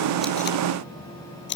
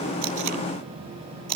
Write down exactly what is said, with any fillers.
(no speech)